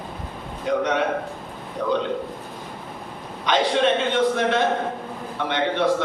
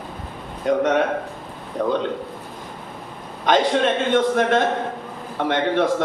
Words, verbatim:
ఎవరున్నారా? ఎవరు? ఐశ్వర్య ఎక్కడికి వస్తుందట? అమ్మ ఎక్కడికి వస్తుంది?